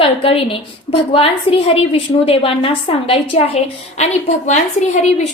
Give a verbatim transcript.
कळकळीने भगवान श्रीहरी विष्णू देवांना सांगायचे आहे आणि भगवान श्रीहरी विष्णू